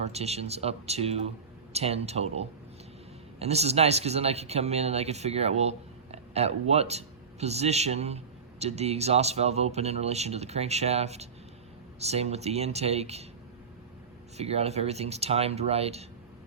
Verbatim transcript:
partitions up to ten total. And this is nice because then I could come in and I could figure out, well, at what position did the exhaust valve open in relation to the crankshaft? Same with the intake. Figure out if everything's timed right.